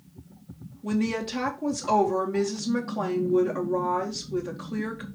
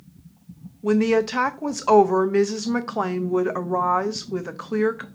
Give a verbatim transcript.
When the attack was over, Missus McLean would arise with a clear